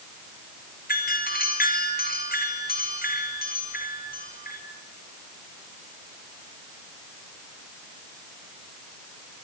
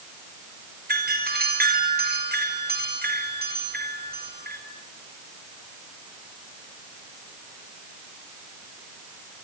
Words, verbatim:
(no speech)